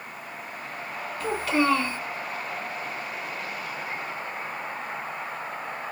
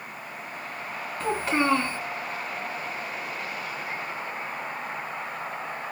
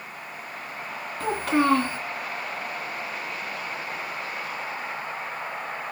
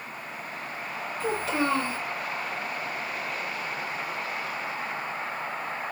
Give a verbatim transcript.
Okay.